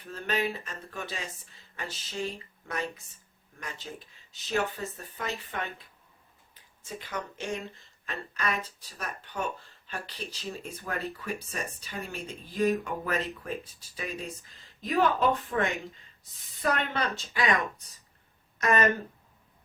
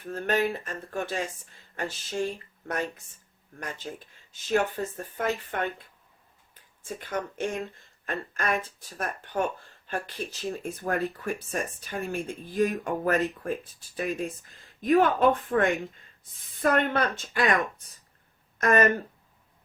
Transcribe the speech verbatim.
from the moon and the goddess, and she makes magic. She offers the fae folk to come in and add to that pot. Her kitchen is well equipped, so it's telling me that you are well equipped to do this. You are offering so much out. Um,